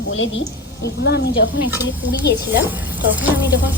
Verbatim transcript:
বলে দিই, এগুলো আমি যখন অ্যাকচুয়ালি পুরী গিয়েছিলাম তখন আমি যখন